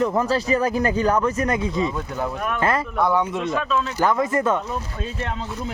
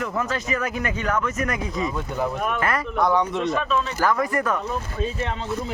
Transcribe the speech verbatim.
পঞ্চাশ টাকা কি নাকি লাভ হয়েছে নাকি কি? হ্যাঁ আলহামদুলিল্লাহ লাভ হয়েছে তো। এই যে আমাদের